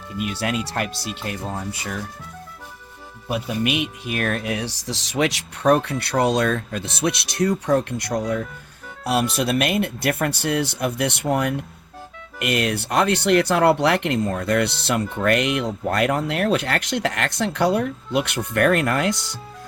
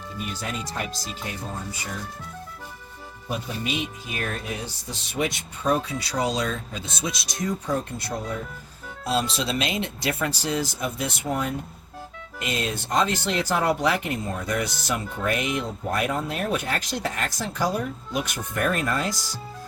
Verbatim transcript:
You can use any Type-C cable, I'm sure. But the meat here is the Switch Pro Controller, or the Switch two Pro Controller. Um, so the main differences of this one is, obviously it's not all black anymore. There's some gray white on there, which actually the accent color looks very nice.